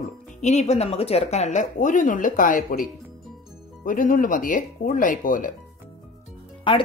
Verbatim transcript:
ഇനിയിപ്പം നമുക്ക് ചേർക്കാനുള്ള ഒരു നുള്ളു കായപ്പൊടി, ഒരു നുള്ളു മതിയെ, കൂടുതലായി പോലെ.